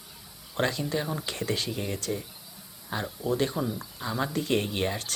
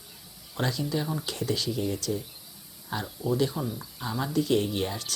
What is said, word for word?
ওরা কিন্তু এখন খেতে শিখে গেছে। আর ও দেখুন আমার দিকে এগিয়ে আসছে।